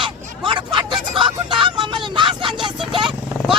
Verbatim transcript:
వాడు పట్టించుకోకుండా మమ్మల్ని నాశనం చేస్తుంటే